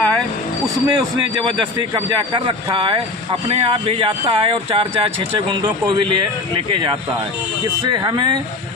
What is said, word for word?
है उसमें उसने ज़बरदस्ती कब्जा कर रखा है, अपने आप भी जाता है और चार चार छः छः गुंडों को भी ले लेके जाता है, जिससे हमें